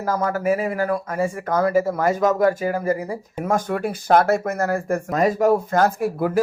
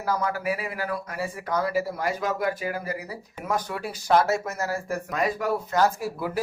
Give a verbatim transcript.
నా మాట నేనే వినను అనేసి కామెంట్ అయితే మహేష్ బాబు గారు చేయడం జరిగింది. సినిమా షూటింగ్ స్టార్ట్ అయిపోయింది అనేసి తెలుసు. మహేష్ బాబు ఫ్యాన్స్ కి గుడ్